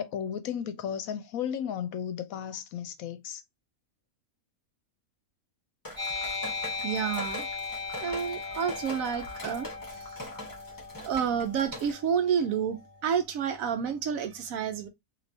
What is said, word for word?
I overthink because I'm holding on to the past mistakes. Yeah, and also like uh, uh, that if only loop, I try a mental exercise